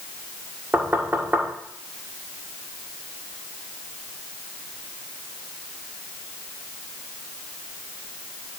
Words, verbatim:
(no speech)